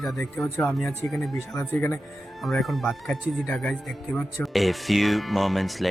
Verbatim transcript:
যা দেখতে পাচ্ছ আমি আছি এখানে, বিশাল আছে এখানে, আমরা এখন ভাত খাচ্ছি যেটা গাইস দেখতে পাচ্ছ। A few moments later